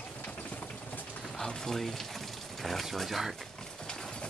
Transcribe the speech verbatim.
Hopefully, I know it's really dark.